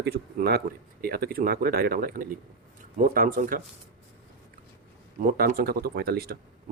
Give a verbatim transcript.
কিছু না করে এই এত কিছু না করে ডাইরেক্ট আমরা এখানে লিখব মোট টার্ম সংখ্যা মোট টার্ম সংখ্যা কত পঁয়তাল্লিশটা